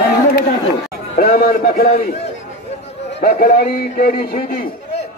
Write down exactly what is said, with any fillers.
Rahman Bakalani, Bakalani, Teddy Shidi.